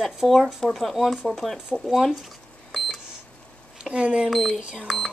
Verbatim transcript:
at four, four point one, four point one, and then we can